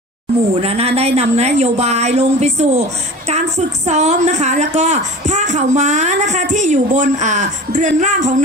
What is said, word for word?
หมู่นะนะได้นำนโยบายลงไปสู่การฝึกซ้อมนะคะแล้วก็ผ้าขาวม้านะคะที่อยู่บนอ่าเรือนร่างของ